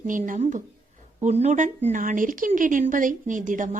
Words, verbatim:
நீ நம்பு. உன்னுடன் நான் இருக்கின்றேன் என்பதை நீ திடமாக